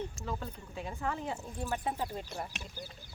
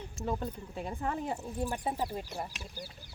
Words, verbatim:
లోపలికి ఇంకుతాయి కానీ చాలు. ఇక ఇది మట్టి అంతా అటు పెట్టురా.